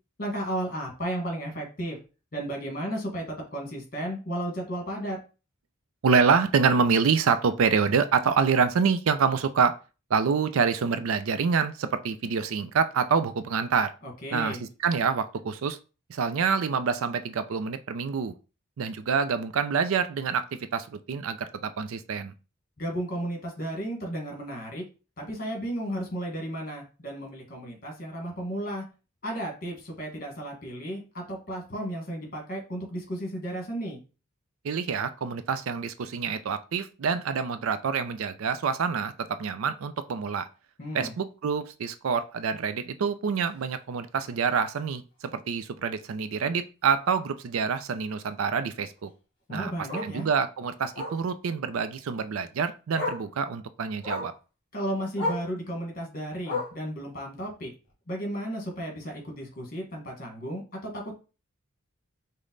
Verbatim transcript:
Langkah awal apa yang paling efektif? Dan bagaimana supaya tetap konsisten walau jadwal padat? Mulailah dengan memilih satu periode atau aliran seni yang kamu suka, lalu cari sumber belajar ringan seperti video singkat atau buku pengantar. Nah, Oke, sisihkan ya waktu khusus, misalnya lima belas sampai tiga puluh menit per minggu. Dan juga gabungkan belajar dengan aktivitas rutin agar tetap konsisten. gabung komunitas daring terdengar menarik, tapi saya bingung harus mulai dari mana dan memilih komunitas yang ramah pemula. Ada tips supaya tidak salah pilih atau platform yang sering dipakai untuk diskusi sejarah seni? Pilih ya komunitas yang diskusinya itu aktif dan ada moderator yang menjaga suasana tetap nyaman untuk pemula. Hmm, Facebook Groups, Discord, dan Reddit itu punya banyak komunitas sejarah seni seperti subreddit seni di Reddit atau grup sejarah seni Nusantara di Facebook. oh Nah, banyak pastikan ya. juga komunitas itu rutin berbagi sumber belajar dan terbuka untuk tanya jawab. Kalau masih baru di komunitas daring dan belum paham topik, bagaimana supaya bisa ikut diskusi tanpa canggung atau takut?